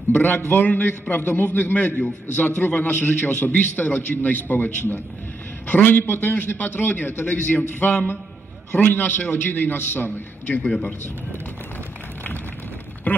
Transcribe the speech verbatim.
Brak wolnych, prawdomównych mediów zatruwa nasze życie osobiste, rodzinne i społeczne. Chroni potężny patronie, telewizję Trwam, chroni nasze rodziny i nas samych. Dziękuję bardzo.